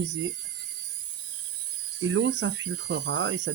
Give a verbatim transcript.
Il l'eau s'infiltrera et ça